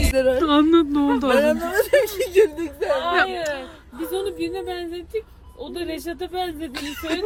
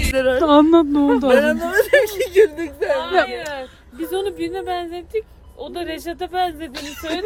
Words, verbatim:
Anlat ne oldu? Ben anlamadım ki güldük sen. Hayır. Biz onu birine benzettik. O da Reşat'a benzediğini söyledi.